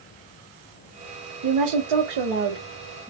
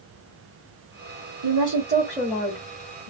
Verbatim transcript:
You mustn't talk so loud.